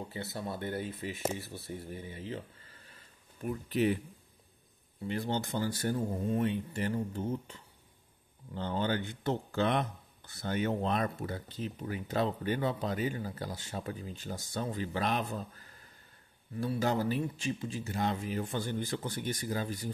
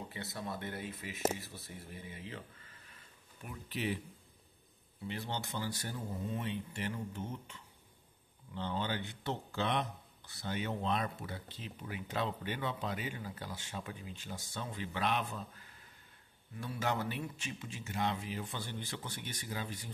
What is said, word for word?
Um pouquinho essa madeira aí, fechei, se vocês verem aí, ó. Porque mesmo alto-falante sendo ruim, tendo duto, na hora de tocar, saía o ar por aqui, por entrava por dentro do aparelho, naquela chapa de ventilação, vibrava, não dava nenhum tipo de grave. Eu fazendo isso, eu consegui esse gravezinho